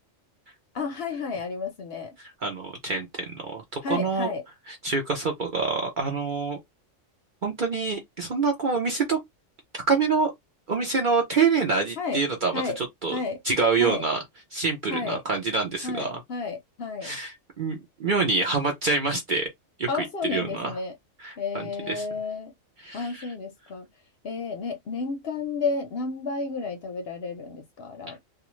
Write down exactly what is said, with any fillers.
あ、はいはい、ありますね。あの、チェーン店のとこはいはのい。中華そばが、あの、本当に、そんなこう、お店と、高めのお店の丁寧な味っはい、ていうのとはまたちはい、ょっとはい、違うよはい、うなシンプルなはい、感じなんですはい、が、はい、はい。ん妙にハマっちゃいまして、よくあ、行ってるそうなんようなですね。感じですね。えー、あ、そうですか。えー、ね、年間で何杯ぐらい食べられるんですか、ラー